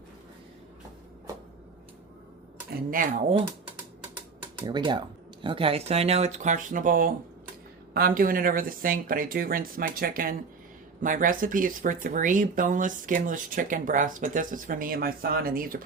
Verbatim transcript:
And now, here we go. Okay, so I know it's questionable. I'm doing it over the sink, but I do rinse my chicken. My recipe is for three boneless, skinless chicken breasts, but this is for me and my son, and these are